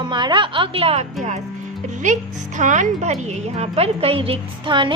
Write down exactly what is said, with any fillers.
हमारा अगला अभ्यास, रिक्त स्थान भरिए। यहाँ पर कई रिक्त स्थान है।